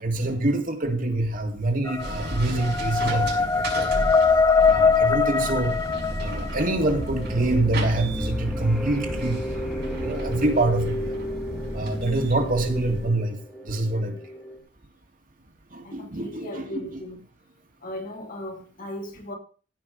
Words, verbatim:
And such a beautiful country we have, many uh, amazing places I've visited there. And I don't think so. Uh, anyone could claim that I have visited completely, you know, every part of India. Uh, that is not possible in one life. This is what I believe. I completely agree with you. Uh, you know, uh, I used to work